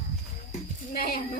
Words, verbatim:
Này